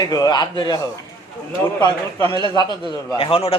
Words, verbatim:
হাত ধরে হোক উঠ পামেলে যাতা দে এখন ওটা